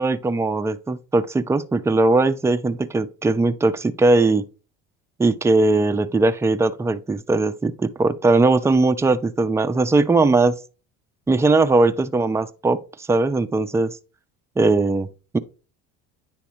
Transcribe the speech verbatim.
Soy como de estos tóxicos, porque luego hay, sí hay gente que, que es muy tóxica y, y que le tira hate a otros artistas y así, tipo, también me gustan muchos artistas más, o sea, soy como más, mi género favorito es como más pop, ¿sabes? Entonces, eh,